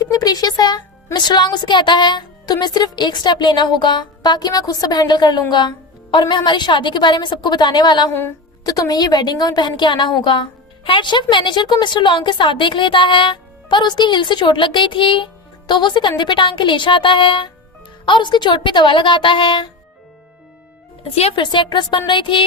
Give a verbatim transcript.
कितनी प्रीशियस है। मिस्टर लांग उसे कहता है तुम्हें सिर्फ एक स्टेप लेना होगा, बाकी मैं खुद सब हैंडल कर लूंगा और मैं हमारी शादी के बारे में सबको बताने वाला हूँ, तो तुम्हें ये वेडिंग गाउन पहन के आना होगा। हेड शेफ मैनेजर को मिस्टर लॉन्ग के साथ देख लेता है, पर उसकी हील से चोट लग गई थी तो वो उसे कंधे पे टांग के ले जाता है और उसकी चोट पे दवा लगाता है। जिया फिर से एक्ट्रेस बन रही थी